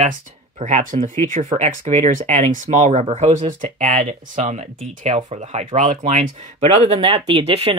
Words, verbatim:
Best, perhaps in the future for excavators, adding small rubber hoses to add some detail for the hydraulic lines. But other than that, the addition